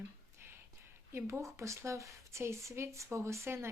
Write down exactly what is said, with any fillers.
І Бог послав в цей світ свого Сина